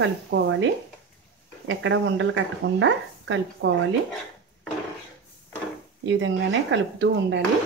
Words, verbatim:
కలుపుకోవాలి. ఎక్కడ ఉండలు కట్టకుండా కలుపుకోవాలి. ఈ విధంగానే కలుపుతూ ఉండాలి.